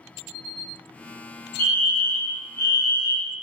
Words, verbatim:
(no speech)